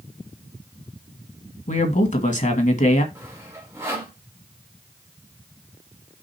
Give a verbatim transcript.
We are both of us having a day out.